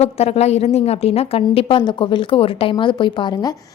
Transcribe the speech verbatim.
பக்தர்களாக இருந்தீங்க அப்படின்னா கண்டிப்பாக அந்த கோவிலுக்கு ஒரு டைமாவது போய் பாருங்கள்.